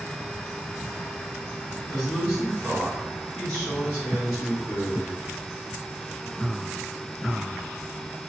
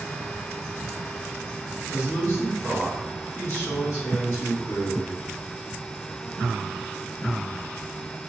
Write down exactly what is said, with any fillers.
As lucid thought, he's shown his hand too clearly.